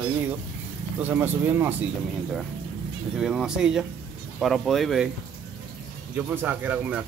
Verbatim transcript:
nido. Entonces me subí en una silla, mi gente. Me subí en una silla para poder ver. Yo pensaba que era como